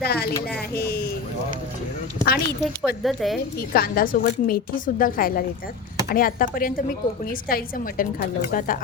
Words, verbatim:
आलेला आहे. आणि इथे एक पद्धत आहे की कांदा सोबत मेथी सुद्धा खायला देतात. आणि आतापर्यंत मी कोकणी स्टाईलचं मटण खाल्लं होतं. आता